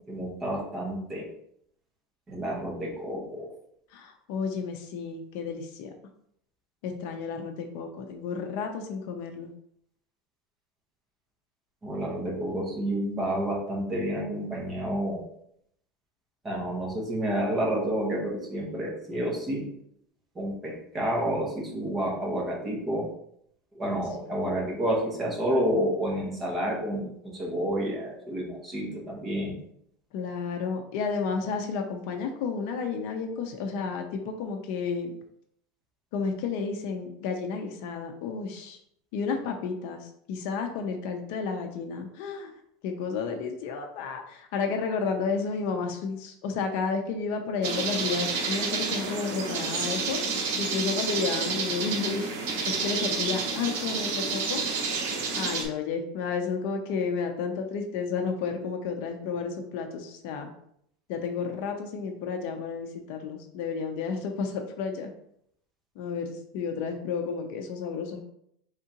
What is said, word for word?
que monta bastante el arroz de coco. Óyeme, sí, qué delicia. Extraño el arroz de coco. Tengo rato sin comerlo. O el arroz de coco sí va bastante bien acompañado. O sea, no, no sé si me da la razón o qué, pero siempre, sí o sí, con pescado, así su agua- aguacatico, bueno, Sí. aguacatico así sea solo o, o en ensalada con, con cebolla, su limoncito también. Claro. Y además, o sea, si lo acompañas con una gallina bien cocida, o sea, tipo como que, como es que le dicen, gallina guisada. Uy. Y unas papitas, guisadas con el caldito de la gallina. ¡Qué cosa deliciosa! Ahora que recordando eso, mi mamá, su- o sea, cada vez que yo iba por allá por la ciudad, siempre, siempre me preparaba eso. Incluso cuando llevaba a mi hijo, es que le servía harto arroz de coco. Ay, oye, a veces como que me da tanta tristeza no poder como que otra vez probar esos platos. O sea, ya tengo rato sin ir por allá para visitarlos. Debería un día de estos pasar por allá. A ver si otra vez pruebo como que esos sabrosos.